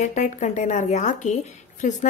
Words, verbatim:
air tight ಕಂಟೈನರ್ಗೆ hockey ಫ್ರಿಜ್ನ